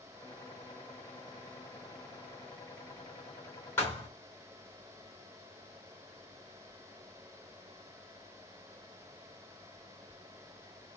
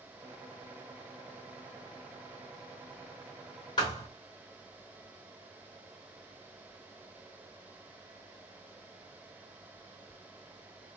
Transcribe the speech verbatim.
(no speech)